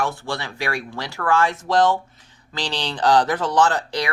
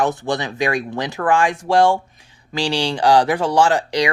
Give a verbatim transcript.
house wasn't very winterized well, meaning uh, there's a lot of air